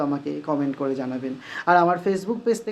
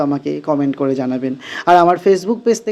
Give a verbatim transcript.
আমাকে কমেন্ট করে জানাবেন। আর আমার ফেসবুক পেজ